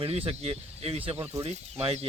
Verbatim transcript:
મેળવી શકીએ એ વિશે પણ થોડી માહિતી